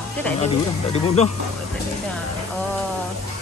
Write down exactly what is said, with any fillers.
Tidak ada. Ada bunuh. Oh.